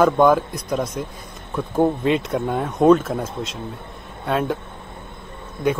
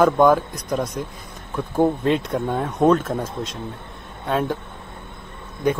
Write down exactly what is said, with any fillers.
बार बार इस तरह से खुद को वेट करना है, होल्ड करना है इस पोजीशन में। एंड देखो